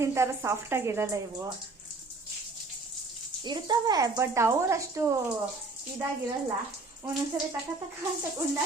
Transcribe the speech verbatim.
ಇಂತರ soft ಆಗಿರಲ್ಲ ಇವು, ಇರ್ತವೆ ಬಟ್ ಅವರಷ್ಟು ಇದಾಗಿರಲ್ಲ. ಒಂದೊಂದ್ಸರಿ ತಕ ತಕ ಅಂತ ಕುಂಡ